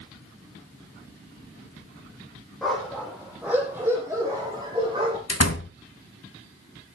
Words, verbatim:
(no speech)